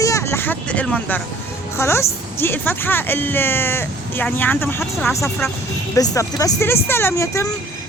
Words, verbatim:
لحد المنظره. خلاص دي الفتحه اللي يعني عند محطه العصافره بالظبط، بس لسه لم يتم